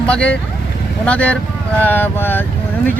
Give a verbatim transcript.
ভাগে ওনাদের উনি